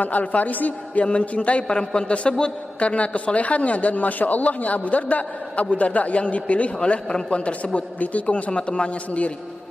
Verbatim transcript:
Al-Farisi yang mencintai perempuan tersebut karena kesolehannya dan Masya Allahnya Abu Darda. Abu Darda yang dipilih oleh perempuan tersebut, ditikung sama temannya sendiri.